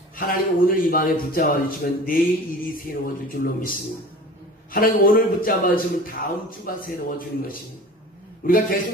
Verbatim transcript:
하나님 오늘 이 마음에 붙잡아 주시면 내일 일이 새로워질 줄로 믿습니다. 하나님 오늘 붙잡아 주시면 다음 주가 새로워지는 것입니다. 우리가 계속